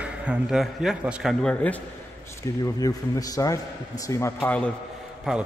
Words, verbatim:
And uh, yeah, that's kind of where it is. Just to give you a view from this side, you can see my pile of pile of